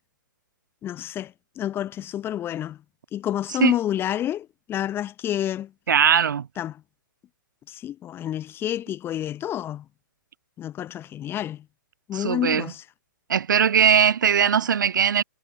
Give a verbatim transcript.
No sé, lo encontré súper bueno. Y como son Sí, modulares, la verdad es que claro. están, sí, po, energético y de todo. Lo encuentro genial. Muy buen Súper. negocio. Espero que esta idea no se me quede en el